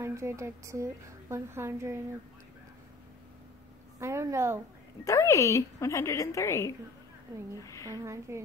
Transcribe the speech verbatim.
one hundred two, one hundred. I don't know. Three. One hundred and three. one hundred.